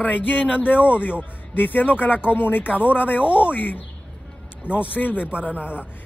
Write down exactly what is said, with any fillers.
rellenan de odio, diciendo que la comunicadora de hoy no sirve para nada.